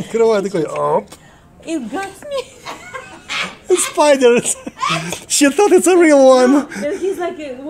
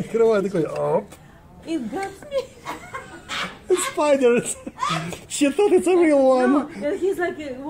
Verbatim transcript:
Открывай такой, оп. It got me. Spiders. She thought it's a real one.